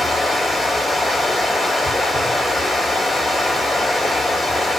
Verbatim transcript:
(no speech)